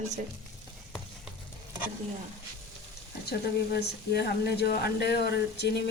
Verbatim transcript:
से कर दिया। अच्छा तो भी बस ये हमने जो अंडे और चीनी